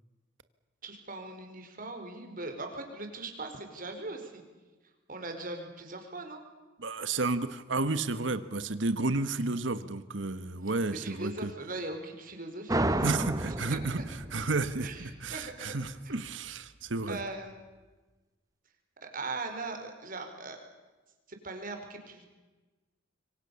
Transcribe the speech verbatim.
Touche pas à mon uniforme, oui. Bah, après, le touche pas, c'est déjà vu aussi. On l'a déjà vu plusieurs fois, non? Bah, c'est un... Ah oui, c'est vrai, bah, c'est des grenouilles philosophes, donc euh, ouais, Mais c'est vrai que... philosophe, là, il n'y a aucune philosophie. C'est vrai. Euh, ah, là, genre, euh, c'est pas l'herbe qui est plus